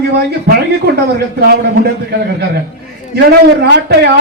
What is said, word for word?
வாங்கி பழகி கொண்டவர்கள் திராவிட முன்னேற்ற கழகம் இருக்காங்க. இல்லைன்னா ஒரு நாட்டை